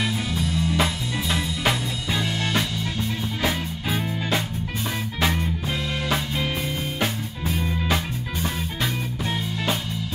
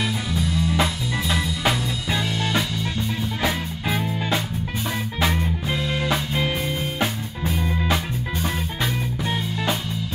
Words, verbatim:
(no speech)